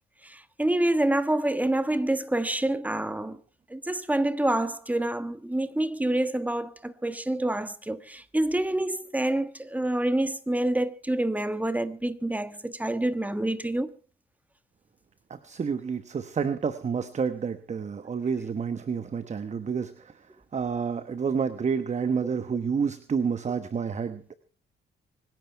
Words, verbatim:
Anyways, enough of it, enough with this question. Uh, I just wanted to ask you now, make me curious about a question to ask you. Is there any scent uh, or any smell that you remember that brings back a childhood memory to you? Absolutely, it's a scent of mustard that uh, always reminds me of my childhood because uh, it was my great grandmother who used to massage my head